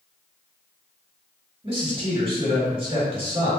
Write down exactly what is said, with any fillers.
Missus Teeter stood up and stepped aside.